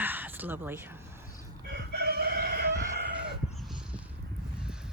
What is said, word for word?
It's lovely.